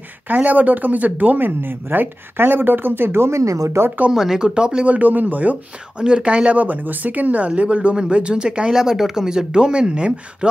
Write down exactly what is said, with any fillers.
काइलाबा dot come is a domain name right काइलाबा डट कम चाहिँ domain name हो डट कम भनेको टप लेभल डोमेन भयो अनि यो काइलाबा भनेको सेकेन्ड लेभल डोमेन भयो जुन चाहिँ काइलाबा डट come is a domain name raw